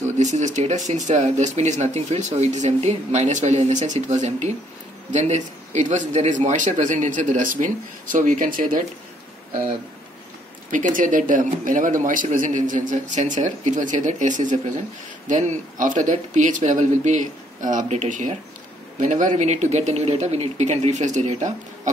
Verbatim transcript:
So this is the status. Since the dustbin is nothing filled, so it is empty. Minus value in the sense it was empty. Then this, it was there is moisture present inside the dustbin. So we can say that uh, we can say that um, whenever the moisture present in sensor, sensor, it will say that S is present. Then after that pH level will be uh, updated here. Whenever we need to get the new data, we need we can refresh the data.